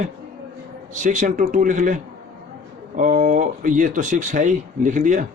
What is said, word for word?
Six into two लिख ले, और ये तो सिक्स है ही, लिख दिया।